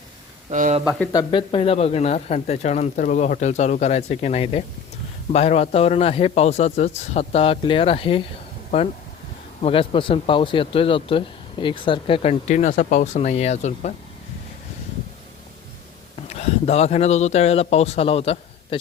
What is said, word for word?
बाकी तब्येत पहिला बघणार आणि त्याच्यानंतर बघू हॉटेल चालू करायचं की नाही ते. बाहेर वातावरण आहे पावसाचंच, आता क्लिअर आहे पण मगाचपासून पाऊस येतोय जातोय, एकसारखा कंटिन्यू असा पाऊस नाही आहे अजून. पण दवाखान्यात होतो त्यावेळेला पाऊस आला होता,